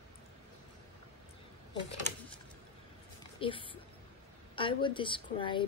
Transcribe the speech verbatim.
Okay, if I would describe